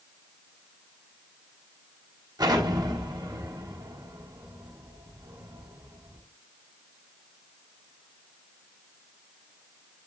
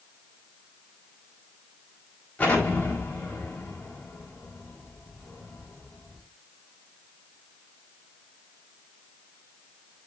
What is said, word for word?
(no speech)